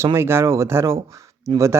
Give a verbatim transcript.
સમયગાળો વધારો વધારે